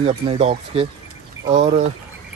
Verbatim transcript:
अपने डॉग्स के। और